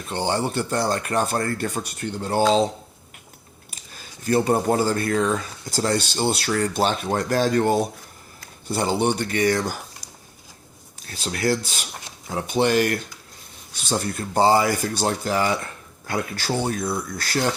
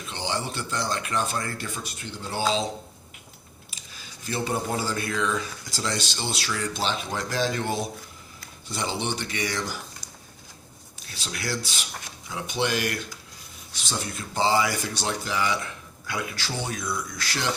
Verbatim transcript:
I looked at that. I could not find any difference between them at all. If you open up one of them here, it's a nice illustrated black and white manual. It says how to load the game. Some hints, how to play, some stuff you can buy, things like that. How to control your, your ship.